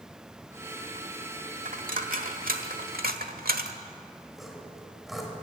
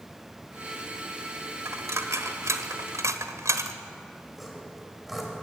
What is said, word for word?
(no speech)